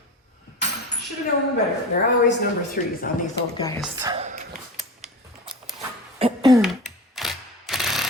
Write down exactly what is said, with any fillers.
Should have known better. They're always number threes on these old guys.